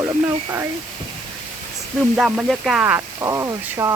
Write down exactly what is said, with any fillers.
แล้วแมวใครดื่มด่ำบรรยากาศโอ้ชอบ